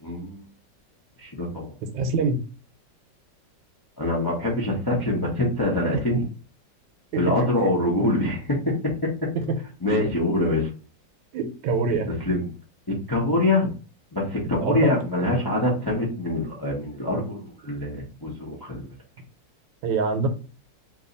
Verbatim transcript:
مم. شيبة طبعا. تستسلم؟ انا ما بحبش استسلم، بس انت زنقتني بالأذرع والرجول دي. ماشي قول يا باشا. كابوريا. تسلم. الكابوريا، بس الكابوريا ملهاش عدد ثابت من ال- من الأرجل وال- والذنوب، خلي بالك. هي عندها